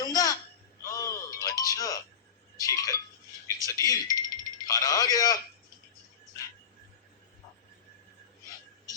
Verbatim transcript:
दूंगा। ओह अच्छा ठीक है, इट्स अ डील। खाना आ गया।